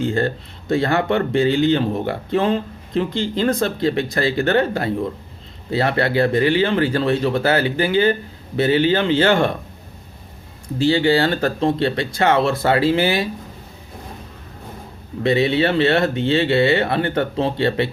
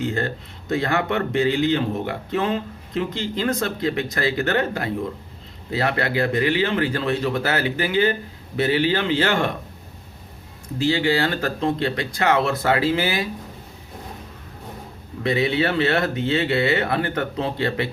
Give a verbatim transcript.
है तो यहाँ पर बेरिलियम होगा। क्यों? क्योंकि इन सब की अपेक्षा ये किधर है? दाईं ओर। तो यहाँ पे आ गया बेरिलियम, रीजन वही जो बताया लिख देंगे। बेरिलियम यह दिए गए अन्य तत्वों की अपेक्षा आवर्त सारणी में बेरिलियम यह दिए गए अन्य तत्वों की अपेक्षा